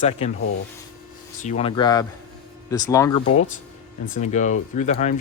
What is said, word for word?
second hole. So you want to grab this longer bolt, and it's going to go through the heim